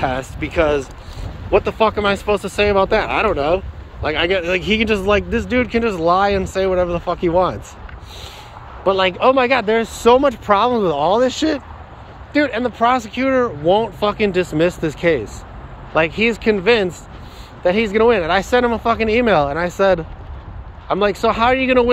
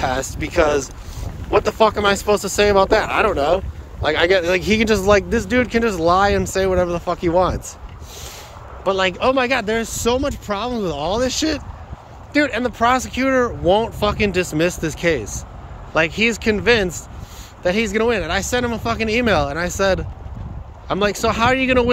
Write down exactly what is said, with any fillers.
test, because what the fuck am I supposed to say about that? I don't know. Like, I get, like, he can just, like, this dude can just lie and say whatever the fuck he wants. But, like, oh my God, there's so much problems with all this shit. Dude, and the prosecutor won't fucking dismiss this case. Like, he's convinced that he's gonna win. And I sent him a fucking email, and I said, I'm like, so how are you gonna win?